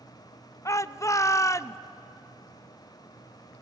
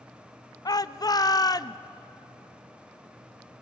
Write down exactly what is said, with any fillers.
Advance!